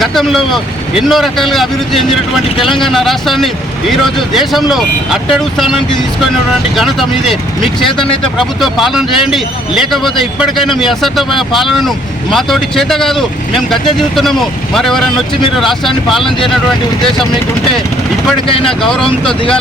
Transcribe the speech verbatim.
గతంలో ఎన్నో రకాలుగా అభివృద్ధి చెందినటువంటి తెలంగాణ రాష్ట్రాన్ని ఈరోజు దేశంలో అట్టడుగు స్థానానికి తీసుకున్నటువంటి ఘనత మీదే. మీకు చేతనైతే ప్రభుత్వ పాలన చేయండి, లేకపోతే ఇప్పటికైనా మీ అసత్యమైన పాలనను మాతోటి చేత కాదు, మేము గద్దె దిగుతున్నాము, మరెవరైనా వచ్చి మీరు రాష్ట్రాన్ని పాలన చేయనటువంటి ఉద్దేశం మీకు ఉంటే ఇప్పటికైనా గౌరవంతో దిగాలి.